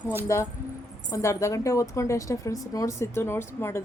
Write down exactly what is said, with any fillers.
ಒಂದು ಒಂದು ಅರ್ಧ ಗಂಟೆ ಓದ್ಕೊಂಡೆ ಅಷ್ಟೇ ಫ್ರೆಂಡ್ಸ್. ನೋಟ್ಸ್ ಇತ್ತು, ನೋಟ್ಸ್ ಮಾಡೋದು